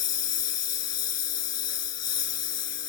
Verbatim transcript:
(no speech)